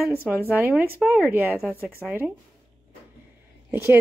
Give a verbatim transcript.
This one's not even expired yet. That's exciting. The kids